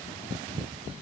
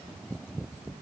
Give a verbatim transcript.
(no speech)